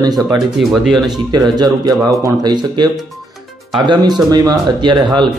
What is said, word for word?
સપાટીથી વધી અને સિત્તેર હજાર રૂપિયા ભાવ પણ થઈ શકે। આગામી સમયમાં અત્યારે હાલ